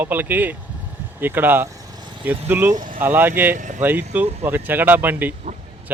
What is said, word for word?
లోపలికి ఇక్కడ ఎద్దులు అలాగే రైతు ఒక చెగడా బండి